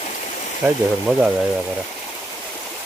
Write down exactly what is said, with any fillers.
કાયદેસર મજા જ આવ્યા કરે.